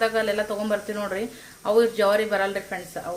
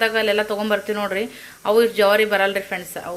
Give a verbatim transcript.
ಮೆತ್ತಗಲ್ಲೆಲ್ಲ ತೊಗೊಂಬರ್ತೀವಿ ನೋಡ್ರಿ, ಅವು ಇಷ್ಟು ಜವಾರಿ ಬರಲ್ರಿ ಫ್ರೆಂಡ್ಸ್. ಅವು